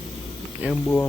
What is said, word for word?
Yang buang